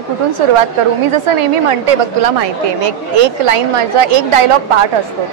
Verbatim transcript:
कुठून सुरुवात करू? मी जसं नेहमी म्हणते बघ, तुला माहितीये, मी एक लाईन, माझा एक डायलॉग पार्ट असतो.